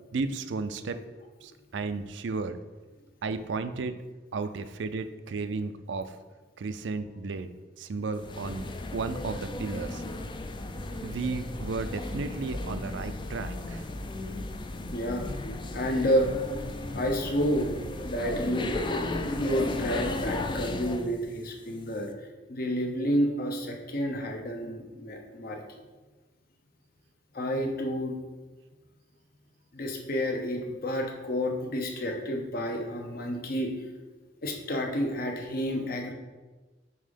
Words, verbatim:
Deep stone steps I ensured. I pointed out a faded carving of crescent blade symbol on one of the pillars. We were definitely on the right track. Yeah, and uh, I saw that you would add that curve with his finger, revealing a second hidden ma- marking. I too despair it, but got distracted by a monkey starting at him